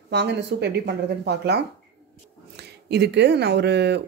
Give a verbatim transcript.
வாங்க இந்த சூப் எப்படி பண்ணுறதுன்னு பார்க்கலாம். இதுக்கு நான் ஒரு